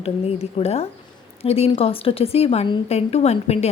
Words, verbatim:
ఉంటుంది ఇది కూడా. దీని కాస్ట్ వచ్చేసి one ten to one twenty